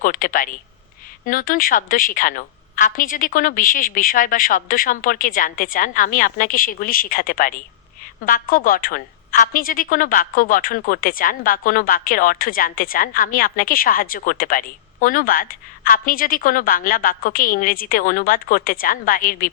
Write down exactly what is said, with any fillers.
করতে পারি। নতুন শব্দ শেখানো। আপনি যদি কোনো বিশেষ বিষয় বা শব্দ সম্পর্কে জানতে চান, আমি আপনাকে সেগুলি শেখাতে পারি। বাক্য গঠন। আপনি যদি কোনো বাক্য গঠন করতে চান বা কোনো বাক্যের অর্থ জানতে চান, আমি আপনাকে সাহায্য করতে পারি। অনুবাদ। আপনি যদি কোনো বাংলা বাক্যকে ইংরেজিতে অনুবাদ করতে চান বা এর